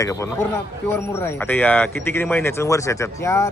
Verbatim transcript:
का पूर्ण पूर्ण प्युअर मुर्रा आहे. आता या किती किती महिन्याचं वर्षाच्या? या